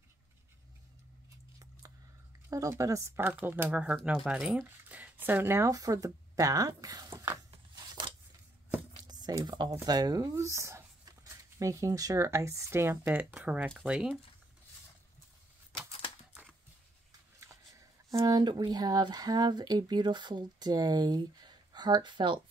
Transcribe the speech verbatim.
A little bit of sparkle never hurt nobody. So now for the back. Save all those. Making sure I stamp it correctly. And we have, have a beautiful day, heartfelt